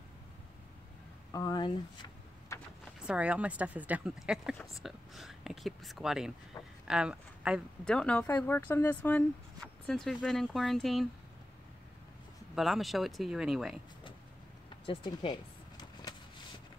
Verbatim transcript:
on, sorry, all my stuff is down there, so I keep squatting. Um, I don't know if I've worked on this one since we've been in quarantine, but I'm gonna show it to you anyway, just in case.